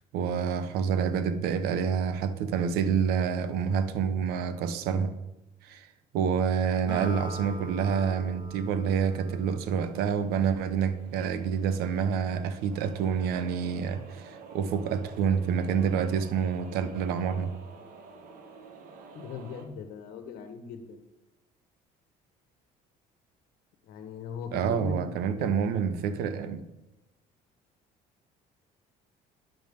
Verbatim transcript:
وحصل عبادة باقي الآلهة، حتى تماثيل آه، أمهاتهم آه، كسرها، ونقل العاصمة كلها من طيبة اللي هي كانت الأقصر وقتها، وبنى مدينة جديدة سماها أخيت أتون، يعني آه، أفق أتون، في مكان دلوقتي اسمه تل العمارنة. إيه ده بجد؟ ده راجل عنيد جدا. يعني هو كان اه، مؤمن وكمان كان مؤمن بفكرة.